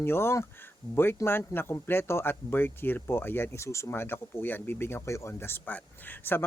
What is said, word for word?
Yung birth month na kumpleto at birth year po, ayan, isusumada ko po yan. Bibigyan ko yung on the spot. Sa